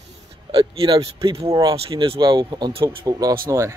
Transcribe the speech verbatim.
uh, you know, people were asking as well on TalkSport last night,